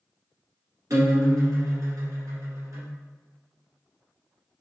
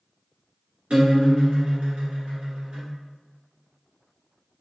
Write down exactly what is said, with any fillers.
(no speech)